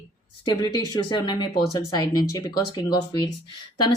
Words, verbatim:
stability ఇష్యూసే ఉన్నాయి మీ person side నుంచి, because king of wheels తన